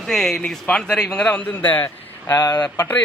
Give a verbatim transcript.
இன்னைக்கு ஸ்பான்சர் இவங்க தான் வந்து இந்த பற்றை